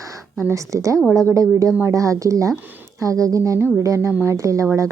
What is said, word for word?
ಅನ್ನಿಸ್ತಿದೆ. ಒಳಗಡೆ ವಿಡಿಯೋ ಮಾಡೋ ಹಾಗಿಲ್ಲ, ಹಾಗಾಗಿ ನಾನು ವಿಡಿಯೋನ ಮಾಡಲಿಲ್ಲ ಒಳಗಡೆ